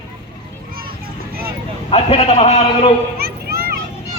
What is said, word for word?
అత్యున్నత మహానదులు